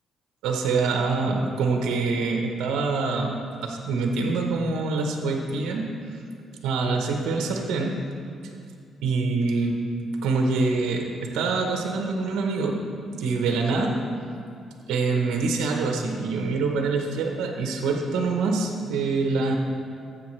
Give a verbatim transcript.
O sea, como que estaba as- metiendo como la sopaipilla al aceite del sartén y como que estaba cocinando con un amigo y de la nada eh, me dice algo así y yo miro para la izquierda y suelto nomás eh, la